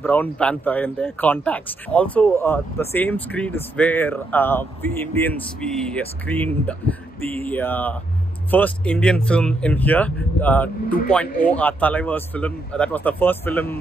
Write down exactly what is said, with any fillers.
Brown panther in their contacts. Also, uh, the same screen is where uh, we Indians, we screened the uh, first Indian film in here, uh, two point oh, our Thalaivar's film. That was the first film